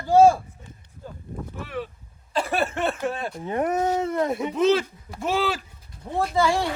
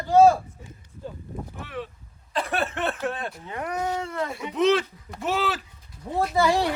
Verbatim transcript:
ભૂત ભૂત ભૂત નહીં